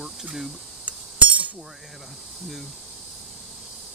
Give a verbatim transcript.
work to do before I add a new